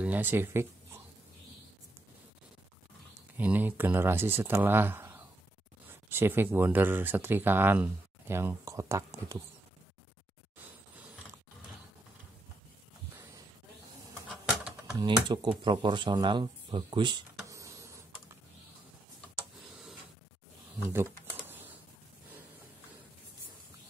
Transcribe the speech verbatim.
Civic ini generasi setelah Civic Wonder setrikaan yang kotak itu. Ini cukup proporsional, bagus untuk